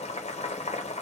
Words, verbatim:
(no speech)